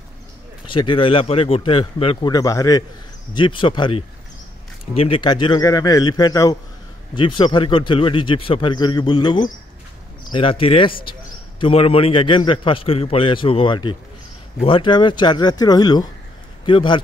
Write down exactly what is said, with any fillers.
सेठी रहिला परे गोटे बेल को गोटे बाहर जीप सफारी जमी काजीरंगा आम एलिफेंट आउ जीप सफारी करूँ ये जीप सफारी करके बुलनबू राति rest tomorrow morning again breakfast करके पलि आसू गुवाहाटी गुवाहाटी आम चार राति रहिलु कि